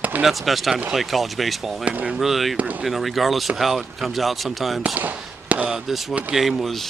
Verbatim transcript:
I mean, that's the best time to play college baseball, and, and really, you know, regardless of how it comes out sometimes, uh, this game was